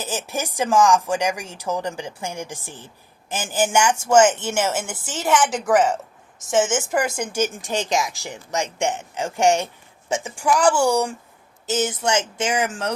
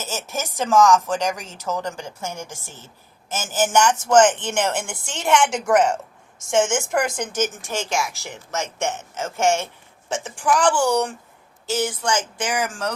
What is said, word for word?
It pissed him off, whatever you told him, but it planted a seed. And, and that's what, you know, and the seed had to grow. So this person didn't take action like that, okay? But the problem is, like, their emotions.